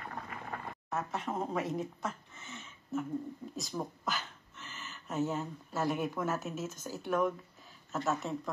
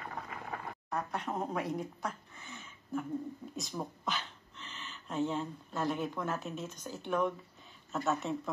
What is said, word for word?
Ah, parang mainit pa. Smoke pa. Ayan. Lalagay po natin dito sa itlog. At natin po